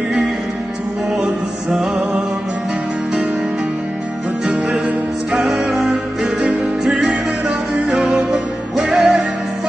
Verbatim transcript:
toward the sun, but to this skyline, is it dreaming of the open way?